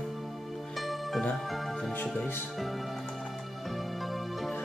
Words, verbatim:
Ito na, ito na siya guys.